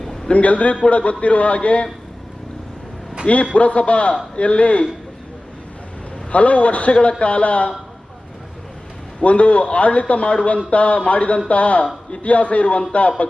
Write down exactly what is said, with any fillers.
ನಿಮ್ಗೆಲ್ರಿಗೂ ಕೂಡ ಗೊತ್ತಿರುವ ಹಾಗೆ ಈ ಪುರಸಭೆಯಲ್ಲಿ ಹಲವು ವರ್ಷಗಳ ಕಾಲ ಒಂದು ಆಡಳಿತ ಮಾಡುವಂತ ಮಾಡಿದಂತಹ ಇತಿಹಾಸ ಇರುವಂತಹ